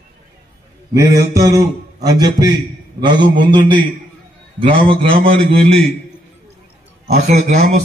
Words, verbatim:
నేను వెళ్తాను అని చెప్పి రఘు ముందుండి గ్రామ గ్రామానికి వెళ్లి అక్కడ గ్రామ